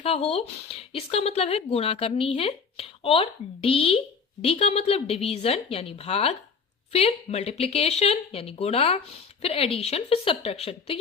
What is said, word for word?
लिखा हो, इसका मतलब है गुणा करनी है। और डी, डी का मतलब डिवीजन यानी भाग, फिर मल्टीप्लिकेशन यानी गुणा, फिर एडिशन, फिर सब्ट्रैक्शन। तो